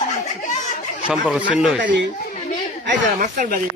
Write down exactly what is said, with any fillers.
সম্পর্ক ছিন্ন হয়েছে।